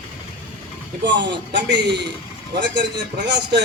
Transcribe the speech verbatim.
இப்போ தம்பி வழக்கறிஞர் பிரகாஷ்